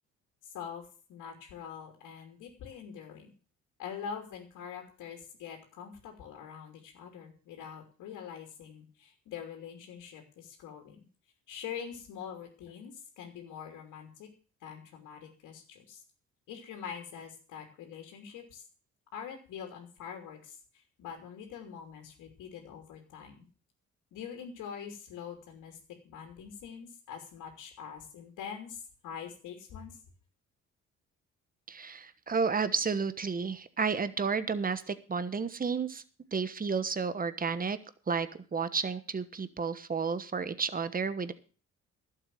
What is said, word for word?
Soft, natural, and deeply enduring. I love when characters get comfortable around each other without realizing their relationship is growing. Sharing small routines can be more romantic than dramatic gestures. It reminds us that relationships aren't built on fireworks, but on little moments repeated over time. Do you enjoy slow domestic bonding scenes as much as intense, high stakes ones? Oh, absolutely. I adore domestic bonding scenes. They feel so organic, like watching two people fall for each other with